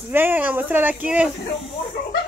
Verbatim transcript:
Vengan a mostrar aquí, ven.